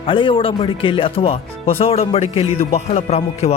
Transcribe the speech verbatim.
ಹಳೆಯ ಒಡಂಬಡಿಕೆಯಲ್ಲಿ ಅಥವಾ ಹೊಸ ಒಡಂಬಡಿಕೆಯಲ್ಲಿ ಇದು ಬಹಳ ಪ್ರಾಮುಖ್ಯವಾಗಿದೆ.